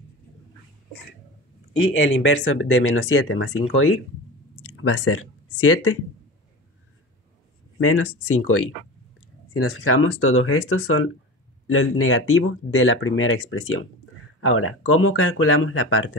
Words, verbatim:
Y el inverso de menos siete más cinco i va a ser siete menos cinco i. Si nos fijamos, todos estos son lo negativo de la primera expresión. Ahora, ¿cómo calculamos la parte